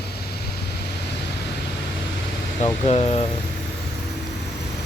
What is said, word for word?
เราก็